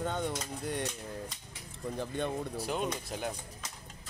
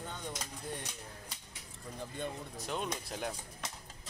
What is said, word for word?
அதாவது வந்து கொஞ்சம் அப்படிதான் ஓடுது. செவுல் வச்சல